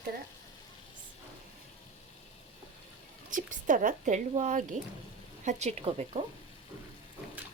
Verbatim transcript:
ಥರ ಚಿಪ್ಸ್ ಥರ ತೆಳುವಾಗಿ ಹಚ್ಚಿಟ್ಕೋಬೇಕು.